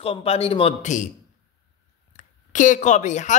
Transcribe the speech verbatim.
কোম্পানির মধ্যে কে কবে